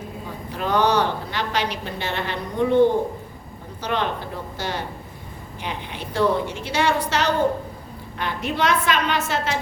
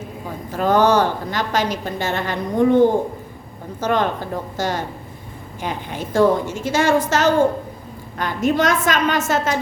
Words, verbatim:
kontrol, kenapa nih pendarahan mulu, kontrol ke dokter. Ya, itu. Jadi kita harus tahu. Nah, di masa-masa tadi